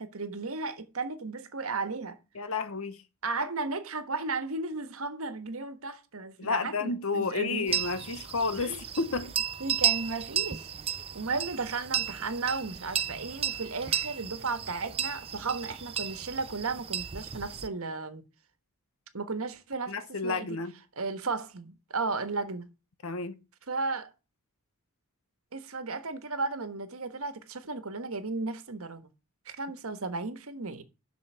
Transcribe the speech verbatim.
كانت رجليها اتنت، الديسك وقع عليها. يا لهوي. قعدنا نضحك واحنا عارفين ان اصحابنا رجليهم تحت، بس لا ده ضحكنا انتوا مش ايه، قادرين. ما فيش خالص. كان مفيش. المهم دخلنا امتحاننا ومش عارفه ايه، وفي الاخر الدفعه بتاعتنا صحابنا، احنا كنا الشله كلها ما كناش في نفس ال ما كناش في نفس نفس اسمها ايه دي، اللجنة. الفصل، اه اللجنه. تمام. ف إذ فجأة كده بعد ما النتيجة طلعت اكتشفنا ان كلنا جايبين نفس الدرجة، خمسة وسبعين في المية.